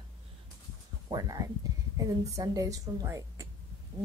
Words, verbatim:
or nine. And then Sundays from like